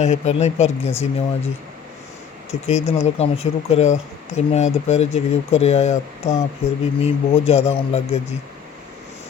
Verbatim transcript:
ਇਹ ਪਹਿਲਾਂ ਹੀ ਭਰ ਗਈਆਂ ਸੀ ਨਿਵਾਂ ਜੀ, ਅਤੇ ਕਈ ਦਿਨਾਂ ਤੋਂ ਕੰਮ ਸ਼ੁਰੂ ਕਰਿਆ ਅਤੇ ਮੈਂ ਦੁਪਹਿਰੇ 'ਚ ਜਦੋਂ ਘਰ ਆਇਆ ਤਾਂ ਫਿਰ ਵੀ ਮੀਂਹ ਬਹੁਤ ਜ਼ਿਆਦਾ ਆਉਣ ਲੱਗ ਗਿਆ ਜੀ।